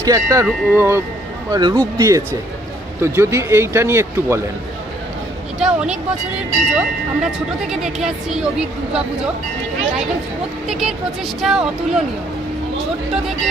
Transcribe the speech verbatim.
একটা রূপ দিয়েছে, তো যদি এইটা নিয়ে একটু বলেন। এটা অনেক বছরের পুজো, আমরা ছোট থেকে দেখে আসছি অভিজ্ঞ দুর্গা পুজো, প্রত্যেকের প্রচেষ্টা অতুলনীয়। ছোট্ট থেকে